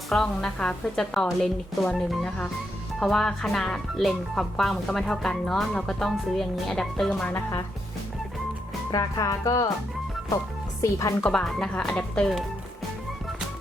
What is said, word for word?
กล้องนะคะเพื่อจะต่อเลนส์อีกตัวหนึ่งนะคะเพราะว่าขนาดเลนส์ความกว้างมันก็ไม่เท่ากันเนาะเราก็ต้องซื้ออย่างนี้อะแดปเตอร์มานะคะราคาก็ตก สี่พัน กว่าบาทนะคะอะแดปเตอร์